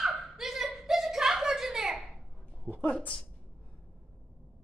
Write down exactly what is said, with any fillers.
There's a, there's a cockroach in there! What?